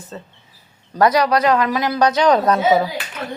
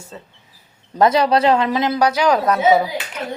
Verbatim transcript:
বাজাও বাজাও হারমোনিয়াম বাজাও আর গান করো।